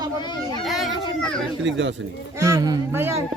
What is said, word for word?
Click দেওয়া আছে নি। হুম হুম ভাইয়া